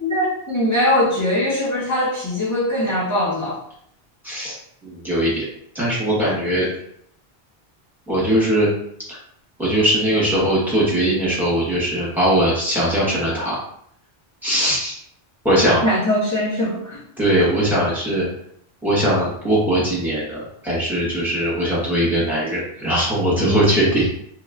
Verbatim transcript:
那你没有绝育，是不是它的脾气会更加暴躁？嗯有一点，但是我感觉我就是我就是那个时候做决定的时候，我就是把我想象成了他，我想，感同身受。对，我想是我想多活几年呢，还是就是我想做一个男人，然后我最后决定。